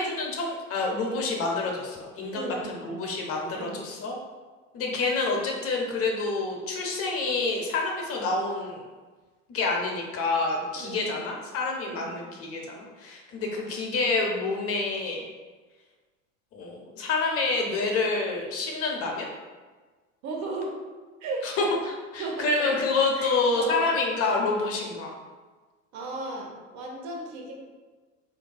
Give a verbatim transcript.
해주는 청, 아, 로봇이 만들어졌어. 인간 같은 로봇이 만들어졌어. 근데 걔는 어쨌든 그래도 출생이 사람에서 나온 게 아니니까 기계잖아? 사람이 만든 기계잖아. 근데 그 기계 몸에 어, 사람의 뇌를 심는다면? 그러면 그것도 사람인가 로봇인가? 아, 완전 기계